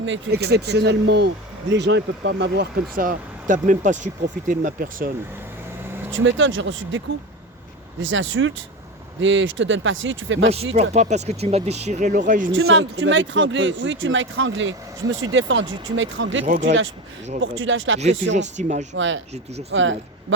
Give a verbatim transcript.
Mais exceptionnellement, les gens ne peuvent pas m'avoir comme ça. Tu n'as même pas su profiter de ma personne. Tu m'étonnes, j'ai reçu des coups, des insultes, des je te donne pas ci, tu fais pas ci. Moi je pleure pas parce que tu m'as déchiré l'oreille. Tu m'as étranglé, oui tu m'as étranglé. Je me suis défendue, tu m'as étranglé pour, pour que tu lâches la pression. J'ai toujours cette image. Ouais. J'ai toujours cette ouais. image.